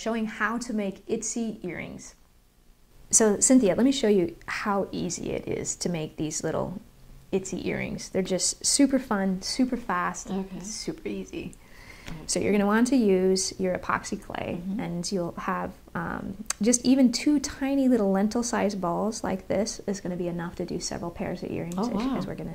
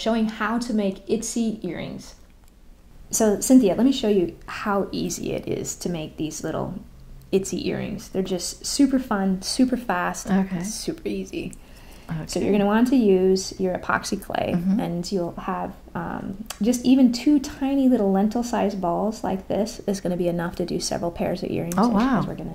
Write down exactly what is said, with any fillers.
showing how to make Itsy earrings. So Cynthia, let me show you how easy it is to make these little Itsy earrings. They're just super fun, super fast, okay. super easy. Okay. So you're going to want to use your epoxy clay, mm-hmm. and you'll have um, just even two tiny little lentil-sized balls like this is going to be enough to do several pairs of earrings. Oh, wow. As we're going to